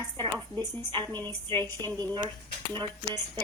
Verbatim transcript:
Master of Business Administration din North Northwestern